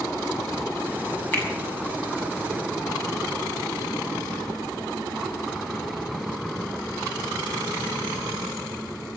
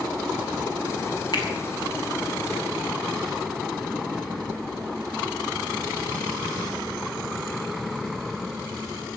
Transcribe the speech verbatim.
(no speech)